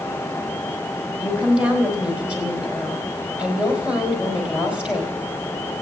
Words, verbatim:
You come down with me to T V Bureau, and you'll find we'll make it all straight.